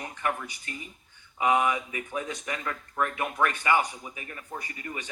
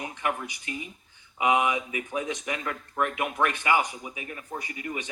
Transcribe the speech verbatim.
zone coverage team. Uh, they play this bend but don't break style. So what they're going to force you to do is